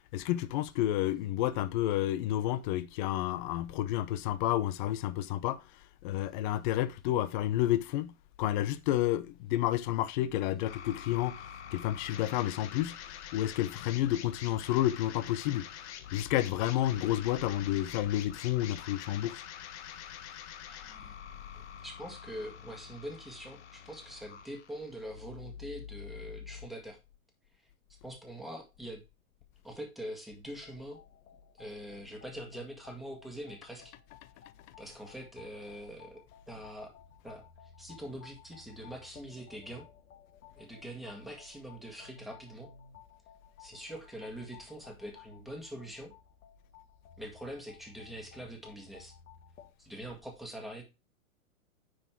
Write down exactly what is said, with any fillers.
Est-ce que tu penses qu'une boîte un peu euh, innovante euh, qui a un, un produit un peu sympa ou un service un peu sympa, euh, elle a intérêt plutôt à faire une levée de fonds quand elle a juste euh, démarré sur le marché, qu'elle a déjà quelques clients, qu'elle fait un petit chiffre d'affaires mais sans plus, ou est-ce qu'elle ferait mieux de continuer en solo le plus longtemps possible jusqu'à être vraiment une grosse boîte avant de faire une levée de fonds ou une introduction en bourse? Je pense que ouais, c'est une bonne question. Je pense que ça dépend de la volonté de, du fondateur. Je pense pour moi, il y a en fait euh, ces deux chemins, euh, je vais pas dire diamétralement opposés, mais presque. Parce qu'en fait, euh, t'as, t'as, si ton objectif c'est de maximiser tes gains et de gagner un maximum de fric rapidement, c'est sûr que la levée de fonds ça peut être une bonne solution. Mais le problème c'est que tu deviens esclave de ton business. Tu deviens un propre salarié